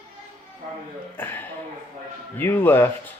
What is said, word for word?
You left